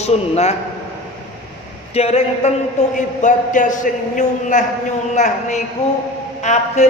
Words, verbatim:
sunnah dereng tentu ibadah sing nyunah-nyunah niku akhir